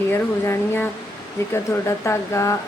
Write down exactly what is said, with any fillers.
Clear ਹੋ ਜਾਣੀਆਂ। ਜੇਕਰ ਤੁਹਾਡਾ ਧਾਗਾ